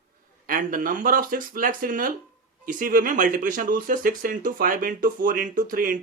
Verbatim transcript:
and the number of six flag signal इसी वे में multiplication rule से six into five into four into three